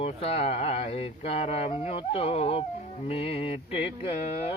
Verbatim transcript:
Usai karam nyutup mitik